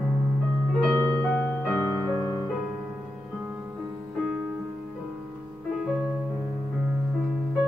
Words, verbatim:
(no speech)